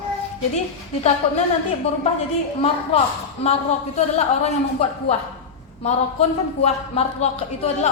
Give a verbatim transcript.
Jadi ditakutnya nanti berubah jadi marraq. Marraq itu adalah orang yang membuat kuah. Marraqun kan kuah, marraq itu adalah